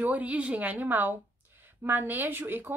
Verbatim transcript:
de origem animal, manejo e